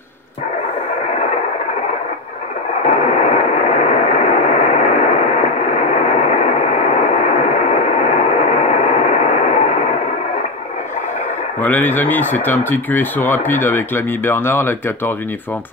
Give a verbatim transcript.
Voilà les amis, c'était un petit Q S O rapide avec l'ami Bernard, la quatorze uniforme